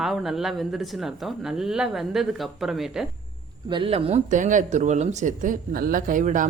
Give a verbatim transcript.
மாவு நல்லா வெந்துடுச்சுன்னு அர்த்தம். நல்லா வெந்ததுக்கு அப்புறமேட்டு வெல்லமும் தேங்காய் துருவலும் சேர்த்து நல்லா கைவிடாமல்